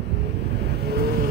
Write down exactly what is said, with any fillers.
(no speech)